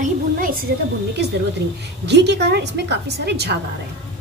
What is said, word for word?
नहीं भूनना, इससे ज्यादा भूनने की जरूरत नहीं। घी के कारण इसमें काफी सारे झाग आ रहे हैं।